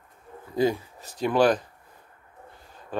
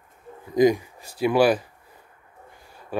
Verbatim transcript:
i s tímhle